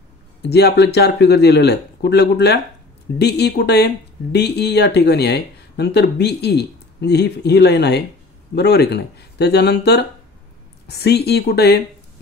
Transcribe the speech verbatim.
जे आपले चार फिगर दिलेले आहेत कुठल्या कुठल्या डीई कुठे आहे डीई या ठिकाणी आहे नंतर बीई म्हणजे ही ही लाईन आहे बरोबर आहे की नाही त्याच्यानंतर सीई कुठे आहे